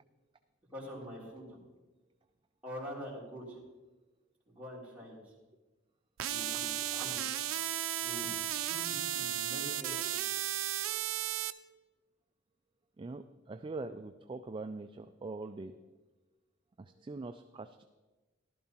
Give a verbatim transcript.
because of my food, or rather a goat. Go and try it. You will you will feel You know, I feel like we could talk about nature all day and still not scratch